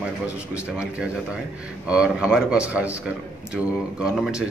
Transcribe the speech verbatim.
हमारे पास उसको इस्तेमाल किया जाता है। और हमारे पास खासकर जो गवर्नमेंट से